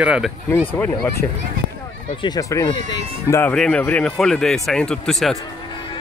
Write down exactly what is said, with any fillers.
Рады. Ну не сегодня, а вообще. Вообще сейчас время... Holidays. Да, время, время holidays, они тут тусят.